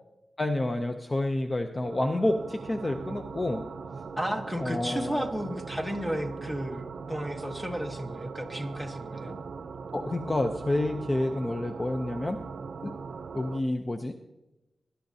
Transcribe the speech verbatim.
아니요, 아니요. 저희가 일단 왕복 티켓을 끊었고 아 그럼 그 어 취소하고 그 다른 여행 그 공항에서 출발하신 거예요? 그러니까 귀국하신 거예요? 어 그러니까 저희 계획은 원래 뭐였냐면 여기 뭐지?